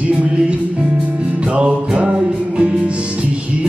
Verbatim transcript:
земли толкаемый стихи.